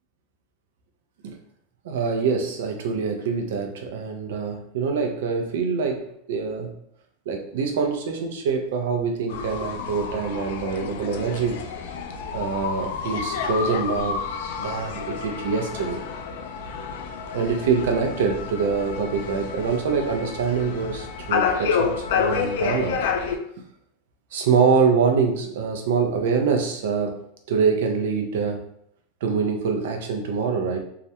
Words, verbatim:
Uh, yes, I truly agree with that, and uh, you know, like I feel like uh, like these conversations shape how we think and act over time, and uh, you know, the energy uh, feels closer now than it did yesterday, and it feels connected to the topic, right? And also, like understanding goes through reflections rather than dialogue. Small warnings, uh, small awareness uh, today can lead uh, to meaningful action tomorrow, right?